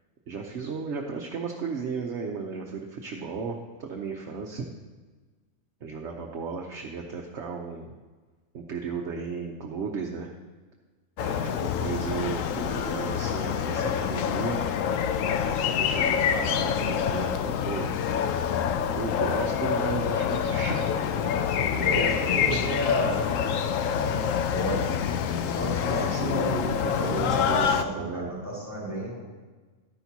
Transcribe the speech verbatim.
Já fiz um, já pratiquei umas coisinhas aí, mano. Eu já fui do futebol toda a minha infância. Eu jogava bola, cheguei até a ficar um, um período aí em clubes, né? Clubes e assim, sempre fui. Consegui chegar a passar por tudo, porque eu gosto, mas eu acho muito chato, mano. Então, assim, eu, eu fazia natação. A natação é bem,